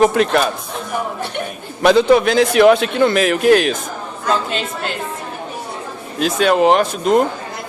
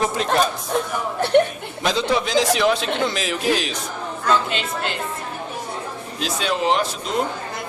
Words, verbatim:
complicados. Mas eu tô vendo esse hoste aqui no meio, o que é isso? Qualquer espécie. Isso é o hoste do...